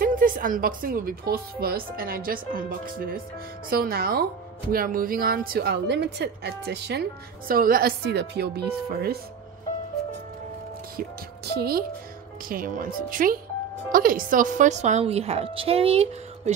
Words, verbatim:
think this unboxing will be post first, and I just unboxed this. So now we are moving on to our limited edition. So let us see the P O Bs first. Cute, cute, cute. Okay, one, two, three. Okay, so first one we have Cherry, which